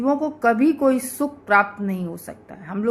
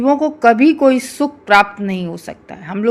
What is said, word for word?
जीवों को कभी कोई सुख प्राप्त नहीं हो सकता है। हम लोग